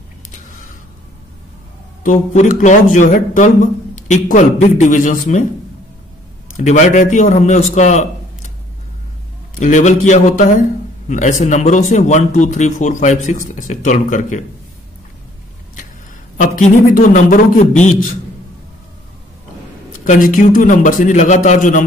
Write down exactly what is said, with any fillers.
तो पूरी क्लॉक जो है ट्वेल्व इक्वल बिग डिविजन्स में डिवाइड रहती है और हमने उसका लेबल किया होता है ऐसे नंबरों से one two three four five six ऐसे ट्वेल्व करके। अब किन्हीं भी दो नंबरों के बीच कंसेक्यूटिव नंबर यानी लगातार जो नंबर